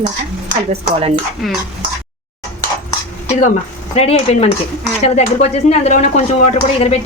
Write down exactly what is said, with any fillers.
కలిపేసుకోవాలండి. ఇదిగోమ్మా ready అయిపోయింది మనకి. చాలా దగ్గరకు వచ్చేసింది. అందులో ఉన్న కొంచెం వాటర్ కూడా ఎగరబెట్టి